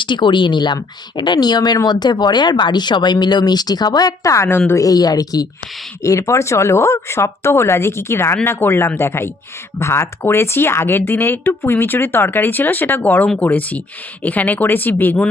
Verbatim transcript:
মিষ্টি করিয়ে নিলাম, এটা নিয়মের মধ্যে পড়ে, আর বাড়ির সবাই মিলেও মিষ্টি খাবো, একটা আনন্দ এই আর কি। এরপর চলো সব তো হলো, আজকে কী কী রান্না করলাম দেখাই। ভাত করেছি, আগের দিনে একটু পুঁইমিচুরির তরকারি ছিল সেটা গরম করেছি, এখানে করেছি বেগুন